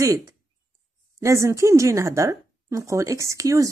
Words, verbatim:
زيد لازم كي نجي نهضر نقول excuse